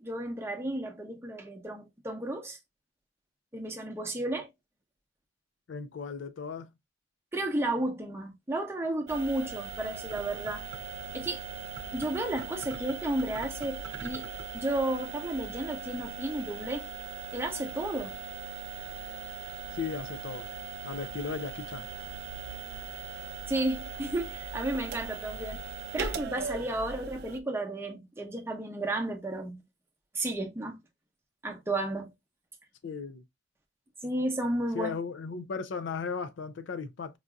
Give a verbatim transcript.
yo entraría en la película de Tom, Tom Cruise, de Misión Imposible. ¿En cuál de todas? Creo que la última. La última me gustó mucho, para decir la verdad. Es que yo veo las cosas que este hombre hace y yo estaba leyendo que no tiene doble. Él hace todo. Sí, hace todo. Al estilo de Jackie Chan. Sí, a mí me encanta también. Creo que va a salir ahora otra película de él. Él ya está bien grande, pero sigue, ¿no? Actuando. Sí. Sí, son muy sí, buenos. Es un, es un personaje bastante carismático.